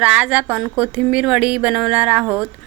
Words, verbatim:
आज आपण कोथिंबीर वडी बनवणार आहोत.